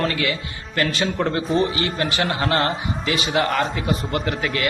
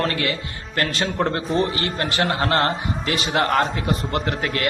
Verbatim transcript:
ಅವನಿಗೆ ಪೆನ್ಷನ್ ಕೊಡಬೇಕು. ಈ ಪೆನ್ಷನ್ ಹಣ ದೇಶದ ಆರ್ಥಿಕ ಸುಭದ್ರತೆಗೆ